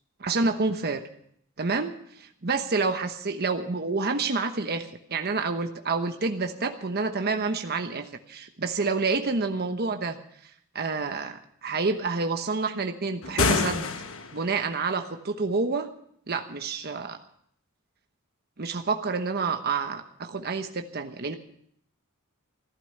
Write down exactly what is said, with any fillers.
عشان أكون fair تمام؟ بس لو حسي لو وهامشي معاه في الآخر، يعني أنا I will I will take the step وإن أنا تمام هامشي معاه للآخر، بس لو لقيت إن الموضوع ده آه هيبقى هيوصلنا إحنا الاتنين في حيطة سد بناء على خطته هو، لا مش مش هفكر إن أنا آخد أي step تانية، لأن